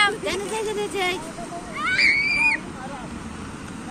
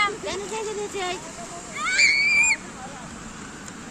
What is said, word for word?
Denize gidecek.